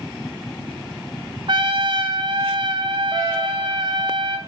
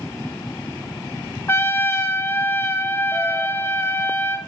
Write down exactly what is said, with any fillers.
(no speech)